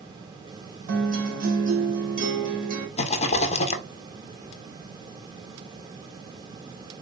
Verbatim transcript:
(no speech)